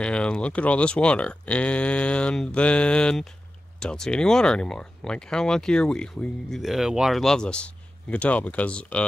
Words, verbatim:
And look at all this water. And then don't see any water anymore. Like, how lucky are we? We uh, water loves us. You can tell because uh,